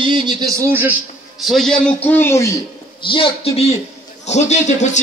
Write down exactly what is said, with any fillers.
Ти служиш своєму кумові. Як тобі ходити по цій